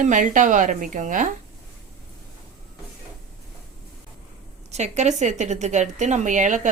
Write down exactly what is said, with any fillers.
Melt ஆக ஆரம்பிக்குங்க. சர்க்கரை சேர்த்துறதுக்கு அடுத்து நம்ம ஏலக்காய்